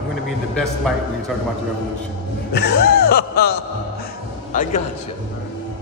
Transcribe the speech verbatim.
I'm gonna be in the best light when you talk about the revolution. I got you.